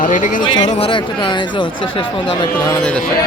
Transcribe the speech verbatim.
আর এটা কিন্তু চরম হারে একটা টানা নিচে হচ্ছে, শেষ পর্যন্ত আমরা একটু ধারণা দিয়ে যাচ্ছি।